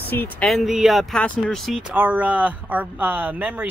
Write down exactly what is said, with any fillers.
seat and the uh, passenger seat are, uh, are uh, memory